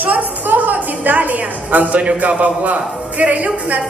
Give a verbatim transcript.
Шостського Віталія, Антонюка Павла, Кирилюк Наталія.